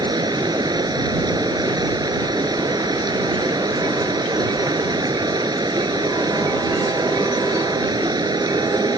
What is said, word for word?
(no speech)